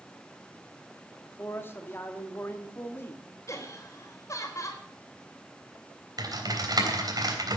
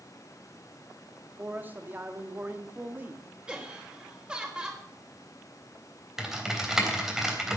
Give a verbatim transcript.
Forests of the island were in full leaf.